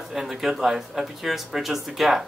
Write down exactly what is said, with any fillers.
and the good life, Epicurus bridges the gap